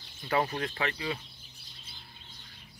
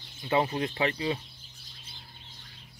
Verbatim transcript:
and down through this pipe here.